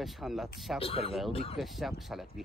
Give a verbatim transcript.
Ons gaan laat sak terwyl die kus sak sal ek die